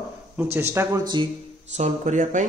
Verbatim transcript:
मु चेष्टा करछि सॉल्व करिया पई।